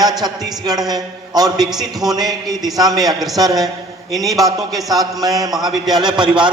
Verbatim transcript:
छत्तीसगढ़ है और विकसित होने की दिशा में अग्रसर है। इन्हीं बातों के साथ मैं महाविद्यालय परिवार